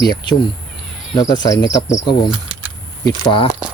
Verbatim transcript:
เปียกชุ่มแล้วก็ใส่ในกระปุกครับผมปิดฝา